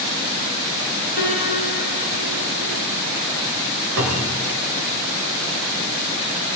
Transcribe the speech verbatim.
(no speech)